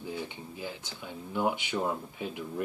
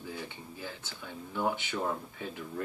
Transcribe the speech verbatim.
there can get. I'm not sure I'm prepared to